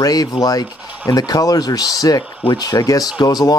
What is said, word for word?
rave like, and the colors are sick, which I guess goes along